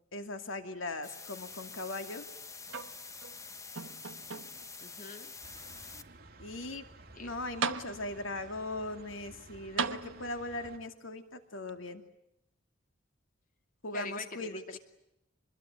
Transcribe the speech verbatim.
esas águilas como con caballo. Uh-huh. Y no, hay muchos, hay dragones y desde que pueda volar en mi escobita, todo bien. Jugamos Quidditch.